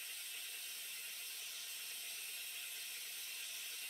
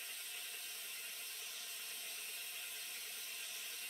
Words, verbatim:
(no speech)